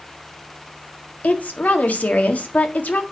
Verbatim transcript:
It's rather serious, but it's